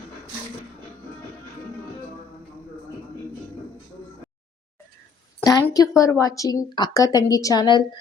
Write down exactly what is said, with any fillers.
Thank you for watching Akka Tangi channel.